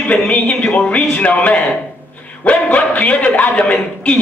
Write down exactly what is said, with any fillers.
given me in the original man. When God created Adam and Eve,